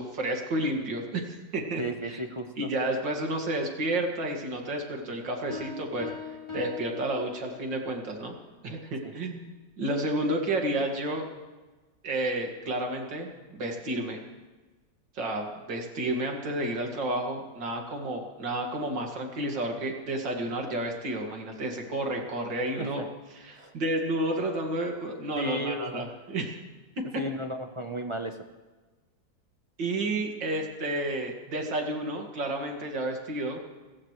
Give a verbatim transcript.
fresco y limpio. Sí, sí, sí, Y justo. ya después uno se despierta y si no te despertó el cafecito, pues te despierta la ducha al fin de cuentas, ¿no? Sí. Lo segundo que haría yo, eh, claramente, vestirme. O sea, vestirme antes de ir al trabajo, nada como, nada como más tranquilizador que desayunar ya vestido. Imagínate ese corre, corre ahí uno desnudo tratando de... No, no, no, Sí, no, no. no. Sí, no, no, fue muy mal eso. Y este desayuno, claramente ya vestido.